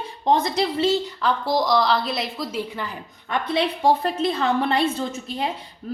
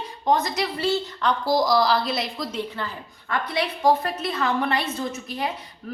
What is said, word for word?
Positively आपको आगे life को देखना है। आपकी लाइफ परफेक्टली हार्मोनाइज्ड हो चुकी है।